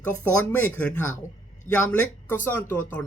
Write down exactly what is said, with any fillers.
ก็ฟ้อนเมฆเขินหาวยามเล็กก็ซ่อนตัวตน